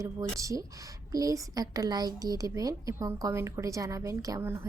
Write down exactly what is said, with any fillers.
বলছি প্লিজ একটা লাইক দিয়ে দেবেন এবং কমেন্ট করে জানাবেন কেমন